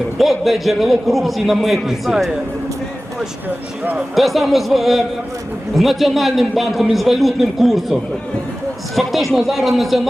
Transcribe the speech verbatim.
От де джерело корупції на митниці. Те саме з, е, з Національним банком і з валютним курсом. Фактично зараз національний